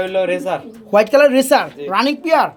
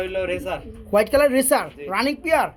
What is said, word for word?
হলো racer, white colour racer, running pair.